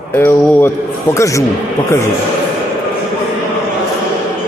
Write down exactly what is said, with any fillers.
От, покажу, покажу.